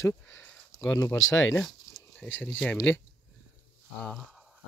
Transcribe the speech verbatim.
गर्नुपर्छ हैन। यसरी चाहिँ हामीले